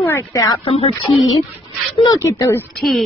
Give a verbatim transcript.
like that from her teeth. Look at those teeth.